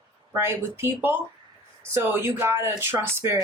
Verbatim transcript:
right, with people. So you gotta trust spirit.